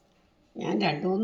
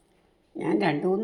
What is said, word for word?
ഞാൻ രണ്ട് മൂന്ന്